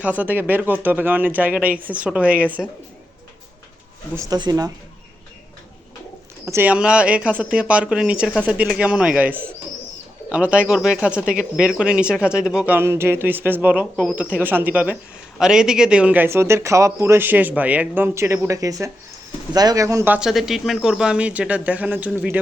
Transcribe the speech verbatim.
খাঁচা থেকে বের করতে হবে, কারণ এই জায়গাটা এক্সেস ছোটো হয়ে গেছে, বুঝতেছি না। আচ্ছা, আমরা এই খাঁচা থেকে পার করে নিচের খাঁচা দিলে কেমন হয় গাইস? আমরা তাই করবো, এই খাঁচা থেকে বের করে নিচের খাঁচায় দেবো, কারণ যেহেতু স্পেস বড়, কবুতর থেকেও শান্তি পাবে। আর এইদিকে দেখুন গাইস, ওদের খাওয়া পুরো শেষ ভাই, একদম চেটে পুটে খেয়েছে। যাই হোক, এখন বাচ্চাদের ট্রিটমেন্ট করবো আমি, যেটা দেখানোর জন্য ভিডিও